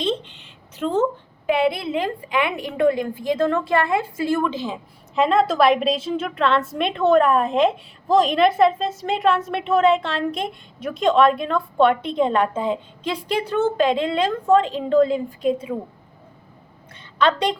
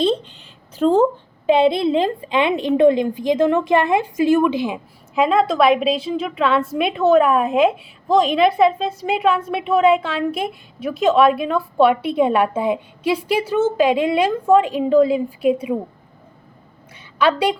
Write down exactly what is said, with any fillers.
Through पेरीलिम्फ and इंडोलिम्फ, ये दोनों क्या है, फ्लूइड हैं, है ना। तो वाइब्रेशन जो ट्रांसमिट हो रहा है वो इनर सरफेस में ट्रांसमिट हो रहा है कान के, जो कि ऑर्गन ऑफ कॉटी कहलाता है। किसके थ्रू, पेरीलिम्फ और इंडोलिम्फ के थ्रू। अब देखो